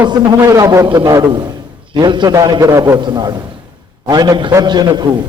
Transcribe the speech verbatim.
సింహమై రాబోతున్నాడు, చీల్చడానికి రాబోతున్నాడు. ఆయన గర్జనకు